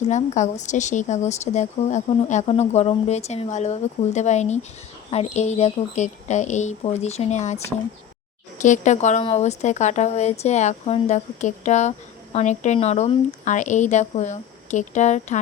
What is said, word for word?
দিলাম কাগজটা, সেই কাগজটা দেখো এখনও এখনও গরম রয়েছে, আমি ভালোভাবে খুলতে পারিনি। আর এই দেখো কেকটা এই পজিশনে আছে, কেকটা গরম অবস্থায় কাটা হয়েছে। এখন দেখো কেকটা অনেকটাই নরম। আর এই দেখো কেকটা